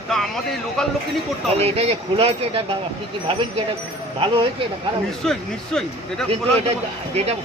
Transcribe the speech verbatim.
তা আমাদের লোকাল লোকেরই করতে হবে। এটা যে খোলা হয়েছে এটা আপনি কি ভাবেন যে এটা ভালো হয়েছে? এটা খারাপ? নিশ্চয়ই নিশ্চয়ই। এটা যেটা